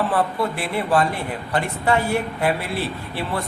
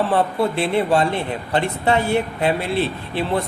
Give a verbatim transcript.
हम आपको देने वाले हैं फरिश्ता ये फैमिली इमोशन